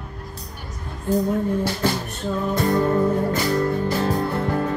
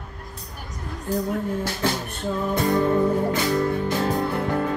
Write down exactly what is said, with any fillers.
And when you're